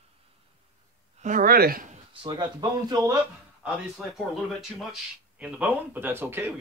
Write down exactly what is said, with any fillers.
Alrighty, so I got the bone filled up. Obviously I poured a little bit too much in the bone, but that's okay. We